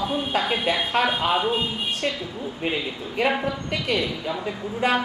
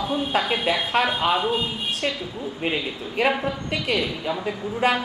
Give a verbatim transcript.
তখন তাকে দেখার আরো ইচ্ছেটুকু বেড়ে যেত। এরা প্রত্যেকে আমাদের গুরুরা